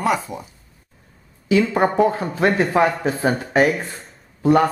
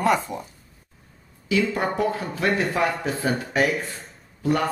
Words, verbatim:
масло. In proportion twenty-five percent eggs plus